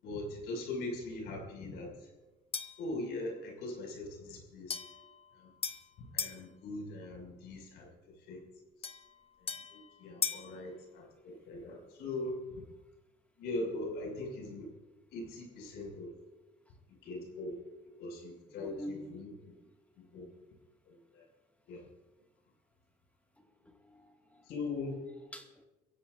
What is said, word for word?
but it also makes me happy that, oh yeah, I got myself to this place. Um, I am good. I am this. I'm perfect. I am okay. I'm alright and stuff like that. So yeah, but I think it's eighty percent of you get all because you've tried, you've Mm. lived it before in life. Yeah. So